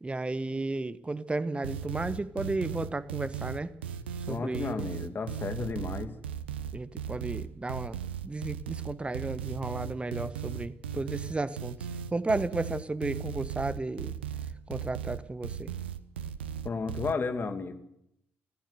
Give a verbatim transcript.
E aí, quando terminar de tomar, a gente pode voltar a conversar, né? Sobre... Pronto, meu amigo, dá certo demais. A gente pode dar uma descontraída, uma desenrolada melhor sobre todos esses assuntos. Foi um prazer conversar sobre concursado e contratado com você. Pronto, valeu, meu amigo.